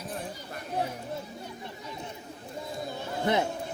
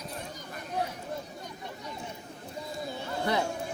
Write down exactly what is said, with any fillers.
হ্যাঁ